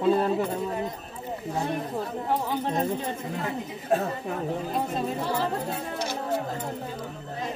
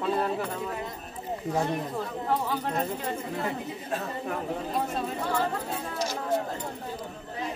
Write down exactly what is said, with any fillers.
अनुदानको कामहरू गर्नु अब अङ्गनवाडी